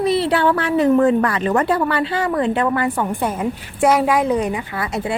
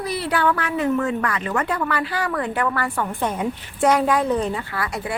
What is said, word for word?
มีดาวประมาณ หนึ่งหมื่น บาทหรือว่าดาวประมาณ ห้าหมื่น ดาวประมาณ สองแสน แจ้งได้เลยนะคะแอนจะได้